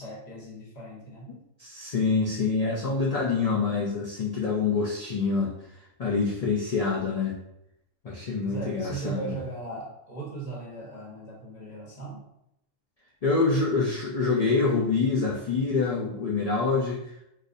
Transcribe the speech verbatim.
É, pezinho diferente, né? Sim, sim, é só um detalhinho a mais, assim, que dava um gostinho ali diferenciado, né? Achei muito Zé, você chegou a engraçado. jogar outros além, da- além da primeira geração? Eu jo- jo- joguei o Rubi, Zafira, o Emerald,